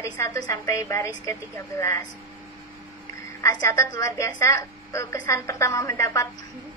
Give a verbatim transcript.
baris satu sampai baris ke tiga belas. Ah, catat luar biasa, kesan pertama mendapat